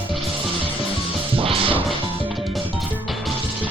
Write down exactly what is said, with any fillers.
(no speech)